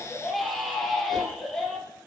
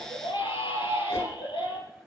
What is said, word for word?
(no speech)